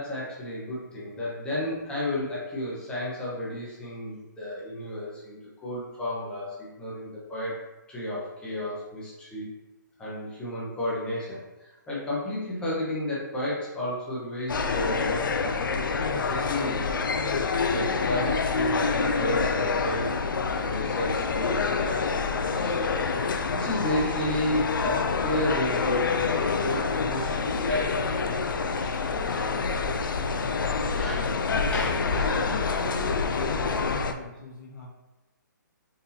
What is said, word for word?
That's actually a good thing. That then I will accuse science of reducing the universe into cold formulas, ignoring the poetry of chaos, mystery, and human coordination, while completely forgetting that poets also revised their work repeatedly to explain details like time, spaces, motion, and energy, which is basically software reinforced things like